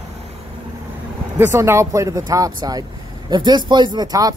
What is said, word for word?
This will now play to the top side. If this plays to the top